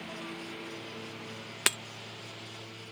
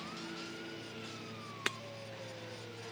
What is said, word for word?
(no speech)